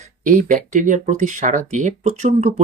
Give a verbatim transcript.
এই ব্যাকটেরিয়ার প্রতি সাড়া দিয়ে প্রচণ্ড